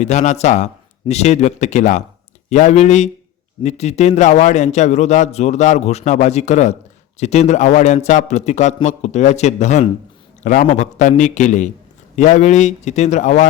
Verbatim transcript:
विधानाचा निषेध व्यक्त केला। यावेळी जितेंद्र आव्हाड यांच्या विरोधात जोरदार घोषणाबाजी करत जितेंद्र आव्हाड यांचा प्रतिकात्मक पुतळ्याचे दहन रामभक्तांनी केले। यावेळी जितेंद्र आव्हाड